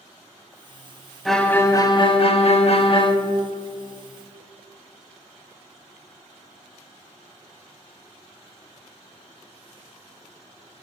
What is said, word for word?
(no speech)